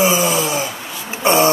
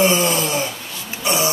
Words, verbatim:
Uh, uh.